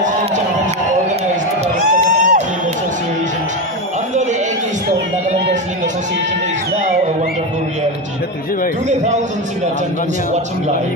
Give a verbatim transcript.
Organized by the League Association under the Eggystone Nagalangas League Association is now a wonderful reality. two thousand Singhatans watching live.